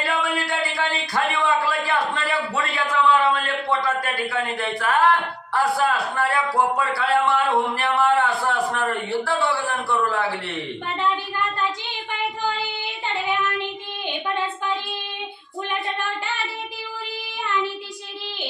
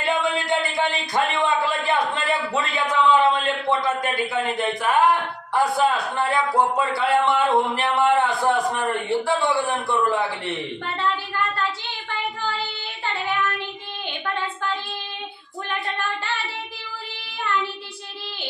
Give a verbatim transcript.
म्हणजे त्या ठिकाणी खाली वाकला की असणाऱ्या गुडघ्याचा मारा म्हणजे पोटात त्या ठिकाणी जायचा, असं असणाऱ्या कोपर खळ्या मार हुमण्या मार असं असणार युद्ध दोघजण करू लागले. पदाभिघाताची पैठोरी तडवे आणि ती परस्परी उलट लोटा देती उरी आणि ती शिरी